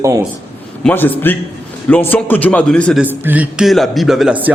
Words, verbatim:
onze. Moi, j'explique. L'onction que Dieu m'a donnée, c'est d'expliquer la Bible avec la science.